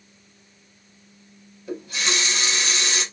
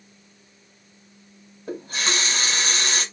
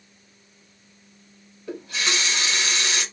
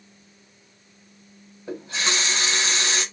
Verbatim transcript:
(no speech)